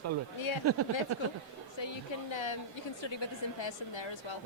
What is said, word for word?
Yeah, that's cool. So you can um, you can study with us in person there as well.